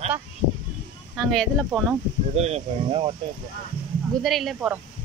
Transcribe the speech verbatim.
அப்பா நாங்கள் எதில் போனோம்? குதிரையில் போகிறீங்க? குதிரையிலே போகிறோம்.